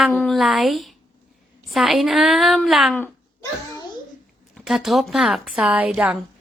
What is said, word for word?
หลั่งไหลสายน้ำหลั่งกระทบหากทรายดัง